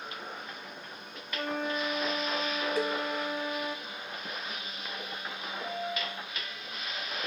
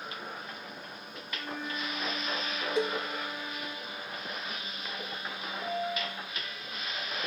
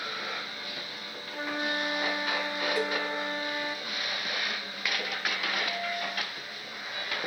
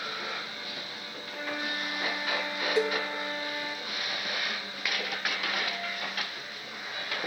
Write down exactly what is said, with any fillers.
(no speech)